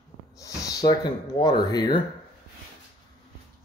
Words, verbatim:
second water heater.